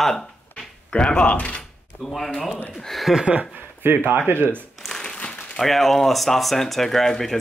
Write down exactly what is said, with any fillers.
Dad, Grandpa. The one and only. A few packages. I get all my stuff sent to Greg because